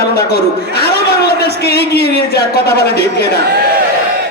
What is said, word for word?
করুক, আরো বাংলাদেশকে এগিয়ে নিয়ে যাক। কথা বলে ঠিক না?